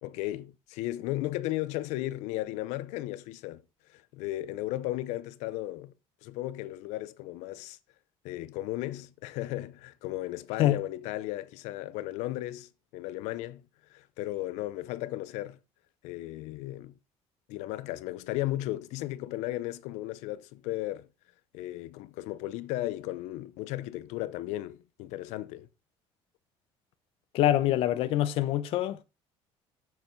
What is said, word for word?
Ok, sí, es- nu- nunca he tenido chance de ir ni a Dinamarca ni a Suiza. De, en Europa únicamente he estado, supongo que en los lugares como más eh, comunes, como en España o en Italia, quizá, bueno, en Londres, en Alemania, pero no, me falta conocer eh, Dinamarca. Me gustaría mucho. Dicen que Copenhague es como una ciudad súper eh, com- cosmopolita y con mucha arquitectura también interesante. Claro, mira, la verdad yo no sé mucho.